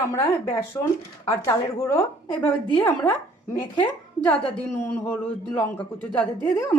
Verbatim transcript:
আমরা বেসন আর চালের গুঁড়ো এইভাবে দিয়ে আমরা মেখে যা যা দিয়ে নুন হলুদ লঙ্কা কুচো যা যা দিয়ে দিয়ে